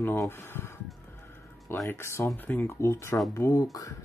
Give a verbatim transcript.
of like something ultrabook